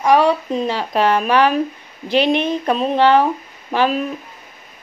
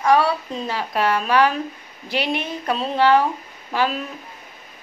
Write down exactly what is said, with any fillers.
out na ka Ma'am Jenny Kamungaw, Ma'am